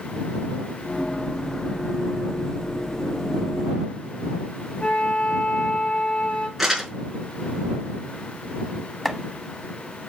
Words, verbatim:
(no speech)